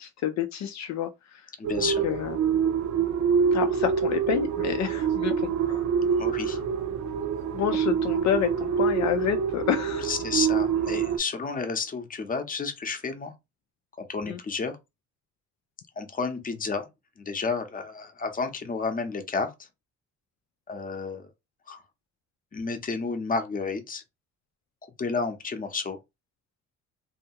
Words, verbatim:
petites bêtises, tu vois? Bien sûr. Donc heu, alors certes, on les paye, mais mais bon. Oui. Mange ton beurre et ton pain et arrête, heu C'est ça et selon les restos où tu vas, tu sais ce que je fais moi? Quand on est Mmh. plusieurs? On prend une pizza, déjà la avant qu'ils nous ramènent les cartes, heu, mettez-nous une marguerite, coupez-la en petits morceaux